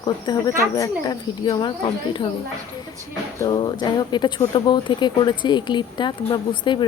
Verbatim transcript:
করতে হবে, তবে একটা ভিডিও আমার কমপ্লিট হবে। তো যাই হোক, এটা ছোট বউ থেকে করেছি এই ক্লিপটা, তোমরা বুঝতেই